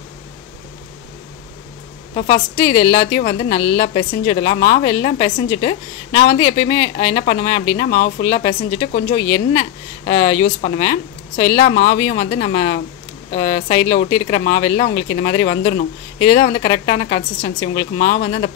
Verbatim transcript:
இப்போ ஃபஸ்ட்டு இது எல்லாத்தையும் வந்து நல்லா பிசைஞ்சிடலாம். மாவு எல்லாம் பிசைஞ்சிட்டு நான் வந்து எப்பயுமே என்ன பண்ணுவேன் அப்படின்னா மாவு ஃபுல்லாக பிசைஞ்சிட்டு கொஞ்சம் எண்ணெய் யூஸ் பண்ணுவேன். ஸோ எல்லா மாவையும் வந்து நம்ம சைடில் ஒட்டியிருக்கிற மாவெல்லாம் உங்களுக்கு இந்த மாதிரி வந்துடணும். இதுதான் வந்து கரெக்டான கன்சிஸ்டன்சி. உங்களுக்கு மாவு வந்து அந்த